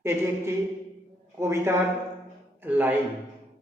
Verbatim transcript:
এটি একটি কবিতার লাইন।